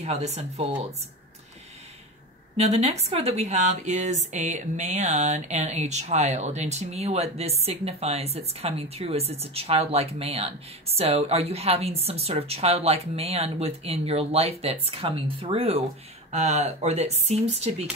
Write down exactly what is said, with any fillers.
how this unfolds. Now, the next card that we have is a man and a child. And to me, what this signifies that's coming through is it's a childlike man. So are you having some sort of childlike man within your life that's coming through, uh, or that seems to be